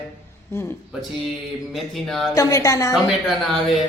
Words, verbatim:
પછી મેથીના આવે, ટમેટાના ટમેટાના આવે,